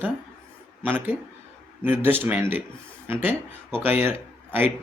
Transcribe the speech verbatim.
మనకి నిర్దిష్టమైనది. అంటే ఒక ఐ